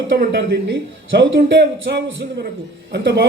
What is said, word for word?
అంటారు దీన్ని. చదువుతుంటే ఉత్సాహం వస్తుంది మనకు, అంత బాగా